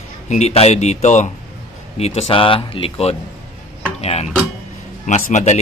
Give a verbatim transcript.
hindi tayo dito. Dito sa likod. Yan. Mas madali